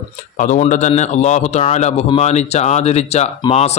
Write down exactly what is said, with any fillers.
അതുകൊണ്ട് തന്നെ അല്ലാഹു തആല ബഹുമാനിച്ച ആദരിച്ച മാസ